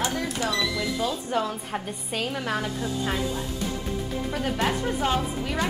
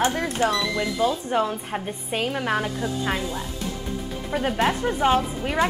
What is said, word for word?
other zone when both zones have the same amount of cook time left. For the best results, we recommend